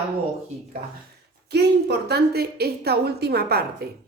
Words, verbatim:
pedagógica. Qué importante esta última parte.